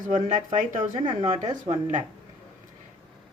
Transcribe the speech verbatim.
one lakh five thousand and not as one lakh.